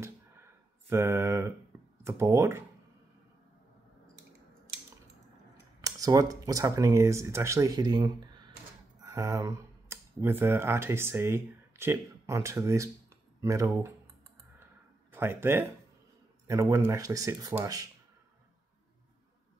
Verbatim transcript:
the the board. So what what's happening is it's actually hitting um, with the R T C chip onto this metal plate there, and it wouldn't actually sit flush